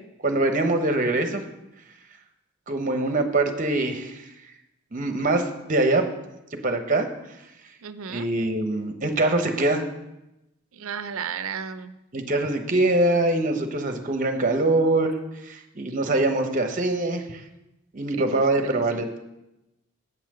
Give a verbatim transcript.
cuando veníamos de regreso, como en una parte más de allá que para acá, uh-huh. y el carro se queda. No, la gran. El carro se queda y nosotros así con gran calor y no sabíamos qué hacer y mi papá va de probarle.